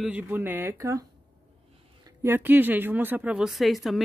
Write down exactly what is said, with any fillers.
de boneca. E aqui, gente, vou mostrar pra vocês também